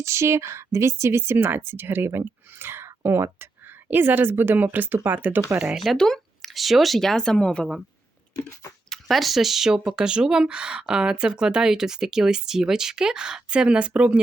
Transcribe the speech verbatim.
тисячі двісті вісімнадцять гривень. От. І зараз будемо приступати до перегляду, що ж я замовила. Перше, що покажу вам, це вкладають ось такі листівочки. Це в нас пробні